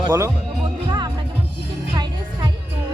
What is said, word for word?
বলো।